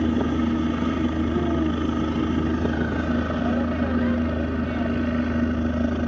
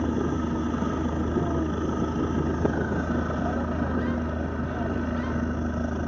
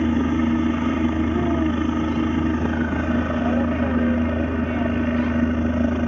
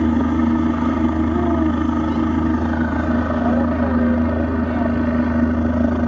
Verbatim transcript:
(no speech)